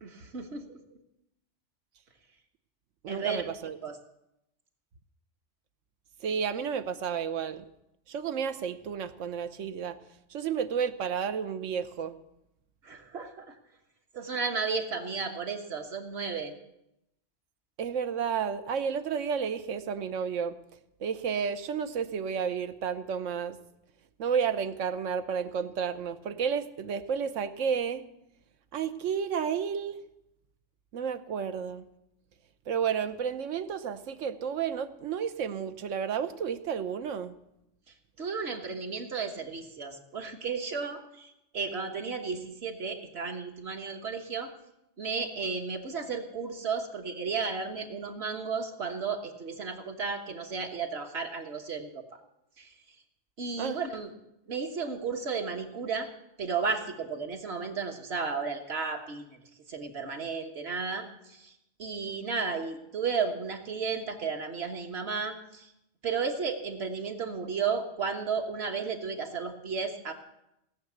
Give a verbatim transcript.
Nunca me pasó el post. Sí, a mí no me pasaba igual. Yo comía aceitunas cuando era chiquita. Yo siempre tuve el paladar de un viejo. Sos un alma vieja, amiga, por eso, sos nueve. Es verdad. Ay, el otro día le dije eso a mi novio. Le dije, yo no sé si voy a vivir tanto más. No voy a reencarnar para encontrarnos. Porque él es, después le saqué... Ay, ¿qué era él? No me acuerdo. Pero bueno, emprendimientos así que tuve, no, no hice mucho, la verdad. ¿Vos tuviste alguno? Tuve un emprendimiento de servicios, porque yo, eh, cuando tenía diecisiete, estaba en el último año del colegio, me, eh, me puse a hacer cursos porque quería ganarme unos mangos cuando estuviese en la facultad, que no sea ir a trabajar al negocio de mi papá. Y ah. bueno, me hice un curso de manicura, pero básico, porque en ese momento no se usaba ahora el capping, el semipermanente, nada. Y nada, y tuve unas clientas que eran amigas de mi mamá, pero ese emprendimiento murió cuando una vez le tuve que hacer los pies a